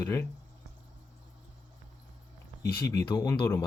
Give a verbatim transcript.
를 이십이 도 온도로